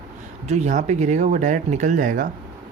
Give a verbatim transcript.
जो यहाँ पे गिरेगा वो डायरेक्ट निकल जाएगा